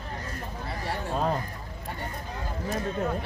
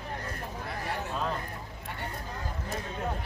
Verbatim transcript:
아.